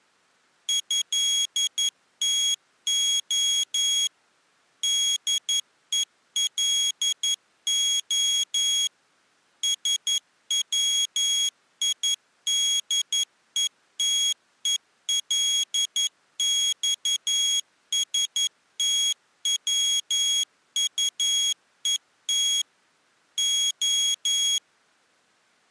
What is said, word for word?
(no speech)